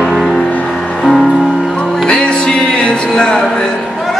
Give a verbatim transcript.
This is love.